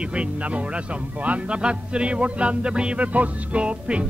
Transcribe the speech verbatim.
Skinna målar som på andra platser i vårt land. Det blir väl påsk och pink.